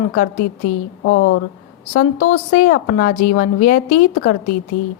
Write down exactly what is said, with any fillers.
करती थी और संतोष से अपना जीवन व्यतीत करती थी।